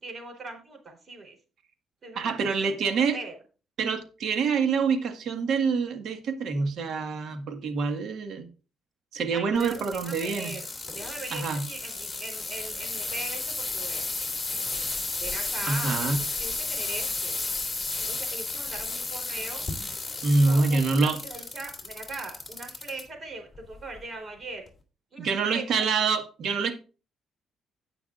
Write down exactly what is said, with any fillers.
tienen otras rutas, ¿sí ves? Entonces, Ajá, pero le tienes, pero tienes ahí la ubicación del, de este tren, o sea, porque igual sería Ay, bueno ver por dónde viene. Déjame ver Ajá. el, el, el, el, el G P S porque ven acá, Ajá. tienes que tener esto. Entonces ellos te mandaron un correo. No, yo no lo... Flecha, ven acá, una flecha te, te tuvo que haber llegado ayer. Yo no lo he instalado, yo no lo he...